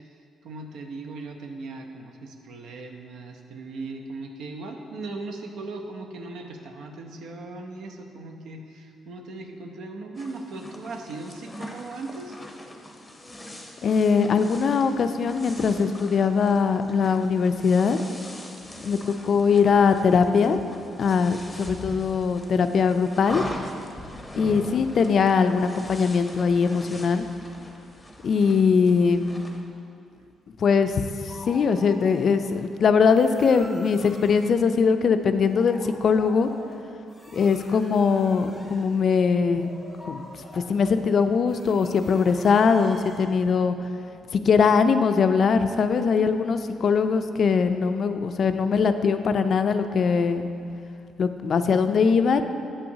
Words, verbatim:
como te digo, yo tenía como mis problemas, tenía como que igual algunos psicólogos como que no me prestaban atención y eso, como que uno tiene que encontrar uno mismo, pero ¿tú has sido un psicólogo antes? Eh, alguna ocasión mientras estudiaba la universidad me tocó ir a terapia, a, sobre todo terapia grupal, y sí tenía algún acompañamiento ahí emocional. Y pues sí, o sea, es, la verdad es que mis experiencias han sido que dependiendo del psicólogo es como, como me, pues si me he sentido a gusto, o si he progresado, o si he tenido siquiera ánimos de hablar, ¿sabes? Hay algunos psicólogos que no me, o sea, no me latió para nada lo que, lo, hacia dónde iban.